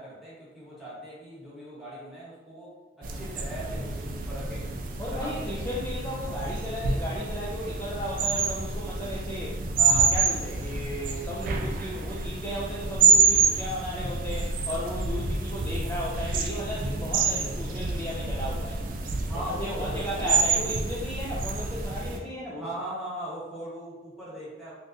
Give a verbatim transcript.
करते हैं क्योंकि वो चाहते हैं कि जो भी वो गाड़ी बनाए उसको वो अच्छी तरह से परखे। और भाई क्रिश्चियन व्हील का वो गाड़ी चला गाड़ी चला के वो निकल रहा होता है तो उसको मतलब ऐसे क्या बोलते हैं कि सब लोग उसकी वो सीख गए होते हैं तो सब लोग उसकी वीडियो बना रहे होते हैं और वो न्यूज़ किसी को देख रहा होता है। ये मतलब बहुत ऐसे सोशल मीडिया में चला हुआ है। हाँ ये बहुत जगह पे आता है वो इसमें भी है ना फोटो से सारी होती है ना। हाँ हाँ हाँ वो फोटो ऊपर देखता है।